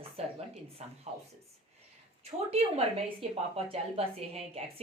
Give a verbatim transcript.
Servant इन सम houses. छोटी उम्र में इसके पापा चल बसे हैं, एक